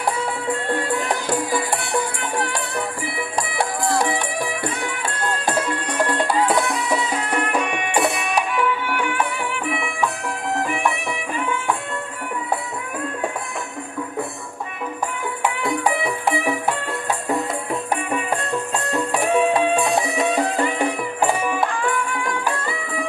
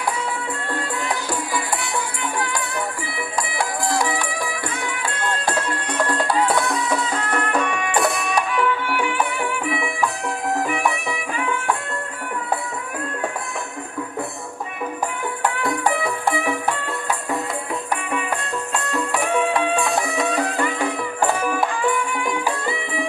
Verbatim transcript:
(no speech)